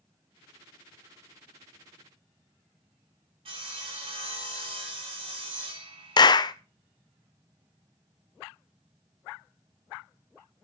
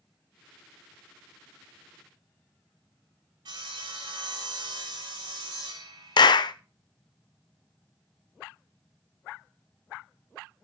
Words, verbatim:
(no speech)